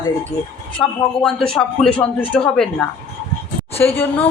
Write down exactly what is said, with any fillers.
তাদেরকে সব ভগবান তো সব ফুলে সন্তুষ্ট হবেন না, সেই জন্য